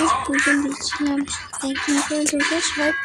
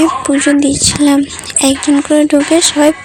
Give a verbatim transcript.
পুজো দিচ্ছিলাম। একজন করে ঢুকে সবাই